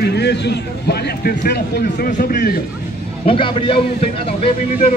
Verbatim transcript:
Vinícius, vale a terceira posição essa briga. O Gabriel não tem nada a ver, vem liderando.